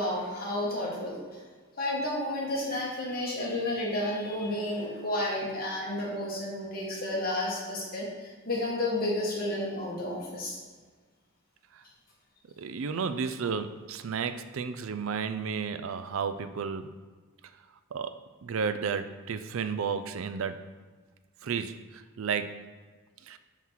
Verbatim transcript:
Wow, how thoughtful. But the moment the snack finished, everyone returned to being quiet, and the person who takes the last biscuit become the biggest villain of the office. You know, these uh, snacks things remind me uh, how people uh, grade their tiffin box in that fridge. Like